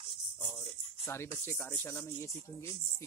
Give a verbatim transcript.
और सारे बच्चे कार्यशाला में ये सीखेंगे कि